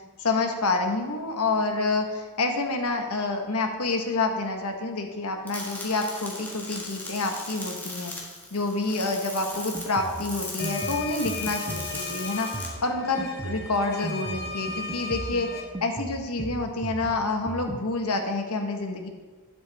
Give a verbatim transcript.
समझ पा रही हूँ और ऐसे में ना अ, मैं आपको ये सुझाव देना चाहती हूँ। देखिए, आप ना जो भी आप छोटी-छोटी जीतें आपकी होती हैं, जो भी अ, जब आपको कुछ प्राप्ति होती है तो उन्हें लिखना शुरू कीजिए, है ना? और उनका रिकॉर्ड ज़रूर रखिए, क्योंकि देखिए ऐसी जो चीज़ें होती हैं ना, अ, हम लोग भूल जाते हैं कि हमने ज़िंदगी